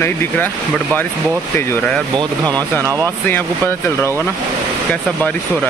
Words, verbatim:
नहीं दिख रहा है बट बारिश बहुत तेज हो रहा है यार, बहुत घमासान। आवाज से ही आपको पता चल रहा होगा ना कैसा बारिश हो रहा है।